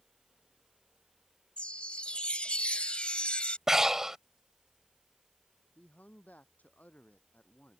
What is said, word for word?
He hung back to utter it at once.